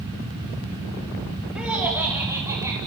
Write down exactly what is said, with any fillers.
(no speech)